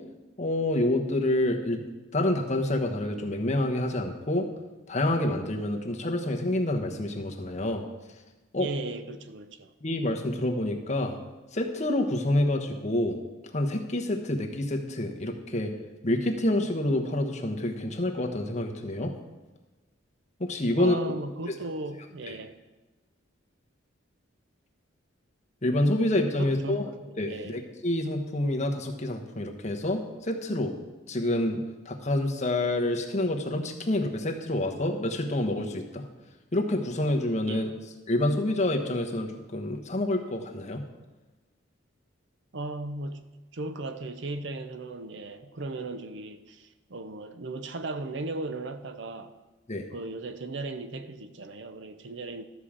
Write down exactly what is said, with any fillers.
어, 요것들을 일- 다른 닭가슴살과 다르게 좀 맹맹하게 하지 않고 다양하게 만들면 좀 더 차별성이 생긴다는 말씀이신 거잖아요. 예, 어, 예, 그렇죠, 그렇죠. 이 말씀 들어보니까 세트로 구성해가지고 한 세 끼 세트, 네 끼 세트 이렇게 밀키트 형식으로도 팔아도 저는 되게 괜찮을 것 같다는 생각이 드네요. 혹시 이거는 아, 뭐 어떻게 생각하세요? 그것도 네. 예, 일반 소비자 그것도 좋을 것 입장에서 같은데. 네, 예. 네 끼 상품이나 다섯 끼 상품 이렇게 해서 세트로 지금 닭가슴살을 시키는 것처럼 치킨이 그렇게 세트로 와서 며칠 동안 먹을 수 있다. 이렇게 구성해주면은 예. 일반 소비자 입장에서는 조금 사 먹을 것 같나요? 어, 뭐 조- 좋을 것 같아요. 제 입장에서는 예, 그러면은 저기 어, 뭐 너무 차다 그러면 냉장고에 넣어놨다가 네. 그 요새 전자레인지 데필 수 있잖아요. 그러니까 전자레인지